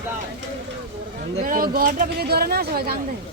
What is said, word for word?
গড়টা পেলে ধরে না সবাই জানতে